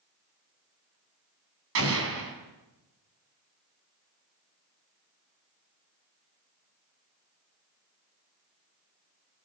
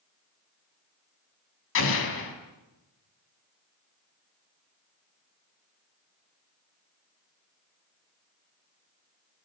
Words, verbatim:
(no speech)